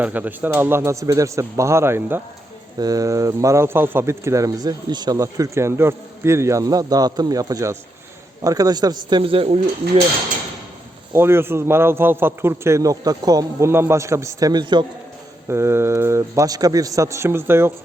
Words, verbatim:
Arkadaşlar Allah nasip ederse bahar ayında e, maralfalfa bitkilerimizi inşallah Türkiye'nin dört bir yanına dağıtım yapacağız. Arkadaşlar sitemize üye oluyorsunuz. maralfalfa turkey nokta com. Bundan başka bir sitemiz yok. Ee, başka bir satışımız da yok.